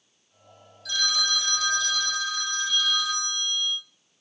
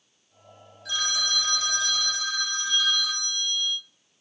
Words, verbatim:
(no speech)